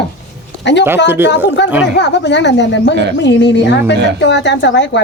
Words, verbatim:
อันยกจอจอพุ่นก้อนก็ได้ว่าว่าเป็นยังนั่นเนี่ยเมื่อนี่นี่นี่เป็นจออาจารย์สวัยกว่า